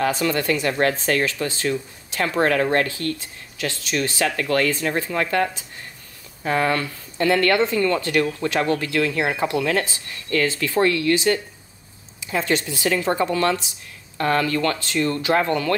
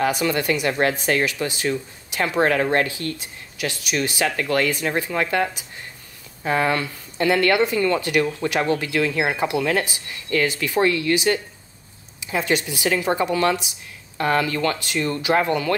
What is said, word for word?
Uh, some of the things I've read say you're supposed to temper it at a red heat just to set the glaze and everything like that. Um, and then the other thing you want to do, which I will be doing here in a couple of minutes, is before you use it, after it's been sitting for a couple months, um, you want to drive all the moisture